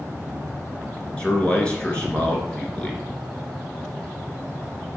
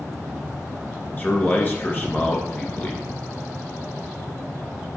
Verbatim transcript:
Sir Leicester smiled deeply.